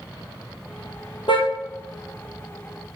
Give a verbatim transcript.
(no speech)